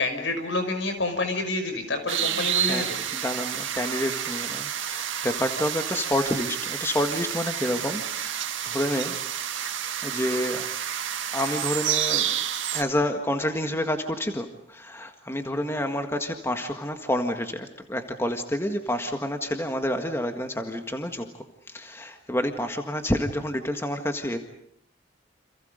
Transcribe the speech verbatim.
Candidate গুলোকে নিয়ে কোম্পানিকে দিয়ে দিবি, তারপরে কোম্পানি বুঝে নেবে। জানান না ক্যান্ডিডেট নিয়ে না, ব্যাপারটা হবে একটা শর্ট লিস্ট। একটা শর্ট লিস্ট মানে কীরকম, ধরে নে যে আমি ধরে নে অ্যাজ আ কনসাল্টিং হিসেবে কাজ করছি, তো আমি ধরে নে আমার কাছে পাঁচশোখানা ফর্ম এসেছে একটা একটা কলেজ থেকে, যে পাঁচশোখানা ছেলে আমাদের আছে যারা কিনা চাকরির জন্য যোগ্য। এবার এই পাঁচশোখানা ছেলের যখন ডিটেলস আমার কাছে